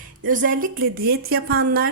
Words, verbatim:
Özellikle diyet yapanlar